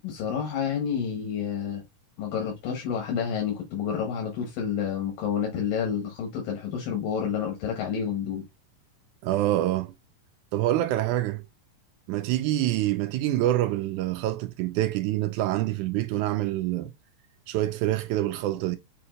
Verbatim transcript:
بصراحة يعني آه، ما جربتهاش لوحدها، يعني كنت بجربها على طول في المكونات اللي هي خلطة الحداشر بهار اللي أنا قلت لك عليهم دول. اه اه. طب هقول لك على حاجة. ما تيجي ما تيجي نجرب ال- خلطة كنتاكي دي، نطلع عندي في البيت ونعمل شوية فراخ كده بالخلطة دي.